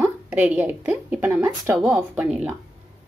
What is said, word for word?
Ready ஆயிடுது. இப்போ நம்ம ஸ்டவ் ஆஃப் பண்ணிடலாம்.